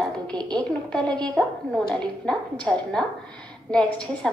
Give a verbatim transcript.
दोगे, एक नुक्ता लगेगा, नून अलिफ ना, झरना। नेक्स्ट है